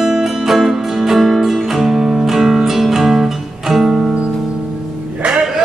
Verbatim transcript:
(no speech)